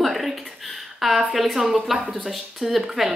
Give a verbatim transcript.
mörkt. Uh, för jag har liksom gått lagt på typ tio på kvällen